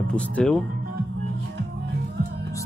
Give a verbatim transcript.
Tu z tyłu.